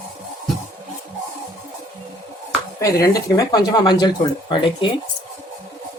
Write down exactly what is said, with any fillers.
இது ரெண்டுத்துக்குமே கொஞ்சமாக மஞ்சள் தூள் வடைக்கு.